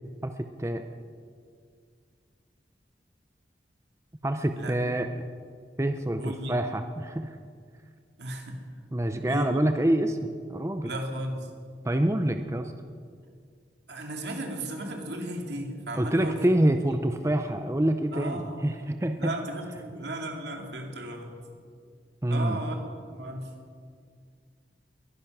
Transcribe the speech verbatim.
حرف التاء. حرف التاء. ف والتفاحة. مش جاي على بالك أي اسم يا راجل؟ لا خالص. تيمور لك يا اسطى. انا سمعتك سمعتك بتقول هي دي. قلت لك ت فور تفاحة، أقول لك إيه تاني؟ لا افتكرت. لا لا لا فهمت غلط. اه اه ماشي.